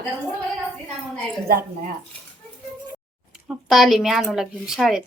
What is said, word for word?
जात नाही. आता आली मी अनुला घेऊन शाळेत.